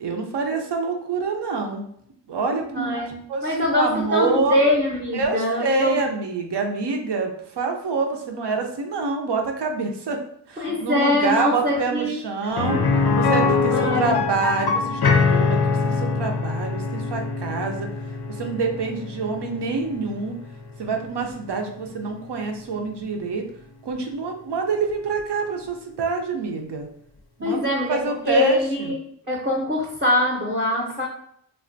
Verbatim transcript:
Eu não faria essa loucura não. Olha, por mais que Ai, mas fosse eu um gosto tanto amor, dele, eu amiga. Eu sei, tô. amiga, amiga, por favor, você não era assim não. Bota a cabeça Pois no é, lugar, bota o nossa, pé no que. chão. Você aqui tem seu Ai, trabalho, você estudou aqui, você tem seu trabalho, você tem sua casa, você não depende de homem nenhum. Você vai para uma cidade que você não conhece o homem direito. Continua, manda ele vir para cá, para sua cidade, amiga. pois Manda é, ele amiga, é fazer o porque teste. ele é concursado lá, sabe?